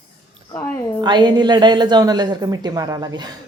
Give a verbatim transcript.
काय आई आणि लढायला जाऊन आल्यासारखं मिठी मारायला लागल्या.